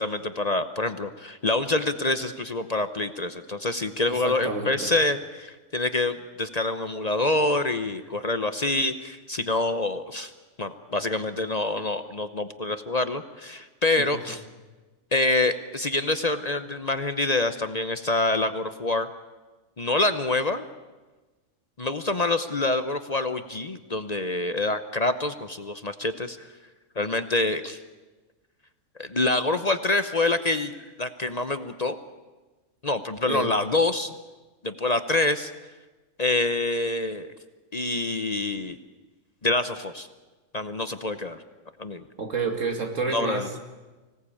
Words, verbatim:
Exactamente para, por ejemplo, la Uncharted tres es exclusivo para Play tres. Entonces, si quieres jugarlo en P C, tienes que descargar un emulador y correrlo así. Si no, bueno, básicamente no, no, no, no podrás jugarlo. Pero, eh, siguiendo ese or- margen de ideas, también está la God of War. No la nueva. Me gusta más los, la God of War O G, donde era Kratos con sus dos machetes. Realmente, la God of War tres fue la que, la que más me gustó. No, per- perdón, la Eh, dos, después la tres, eh, y The Last of Us. También no se puede quedar, amigo. ok, ok, o sea, tú eres No habrá. más.